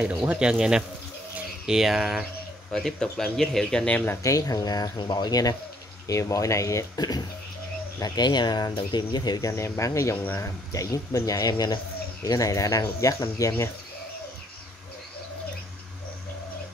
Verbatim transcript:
đầy đủ hết trơn nha anh em. Thì à, rồi tiếp tục làm giới thiệu cho anh em là cái thằng thằng bội nha anh em. Thì bội này là cái đầu tiên giới thiệu cho anh em bán cái dòng chạy nhất bên nhà em nha anh em. Thì cái này là đang lục giác năm giam nha.